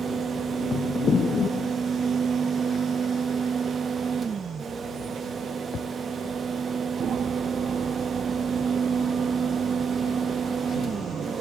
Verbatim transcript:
(no speech)